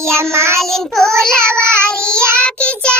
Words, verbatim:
या मालिन फूलवारिया की